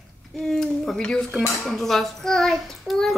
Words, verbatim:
ein paar Videos gemacht und sowas.